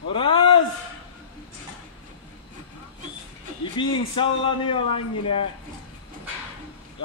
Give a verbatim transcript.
Oraz! İpin sallanıyor lan yine.